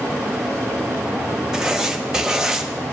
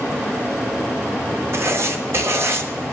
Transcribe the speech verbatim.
(no speech)